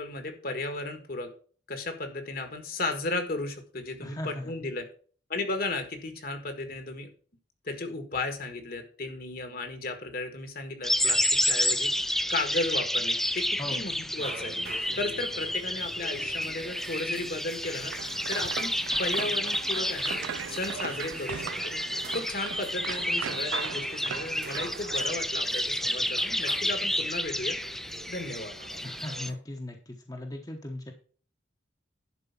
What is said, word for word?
मध्ये पर्यावरणपूरक कशा पद्धतीने आपण साजरा करू शकतो, जे तुम्ही पटवून दिलंय. आणि बघा ना, किती छान पद्धतीने तुम्ही त्याचे उपाय सांगितलेत, ते नियम आणि ज्या प्रकारे तुम्ही सांगितलं प्लास्टिकच्या ऐवजी कागद वापरणे, ते किती हो. महत्त्वाचं आहे. खरंच तर प्रत्येकाने आपल्या आयुष्यामध्ये जर थोडं जरी बदल केला ना, तर आपण पर्यावरणपूरक आहे ना, सण साजरे करू शकतो. खूप छान पद्धतीने तुम्ही सगळ्या काही गोष्टी सांगितल्या. मलाही खूप बरं वाटलं आपल्याशी संवाद साधून. नक्कीच आपण पुन्हा भेटूया. धन्यवाद. नक्कीच, नक्कीच. मला देखील तुमच्या